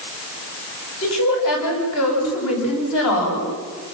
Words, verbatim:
Did you ever go to Winden's at all?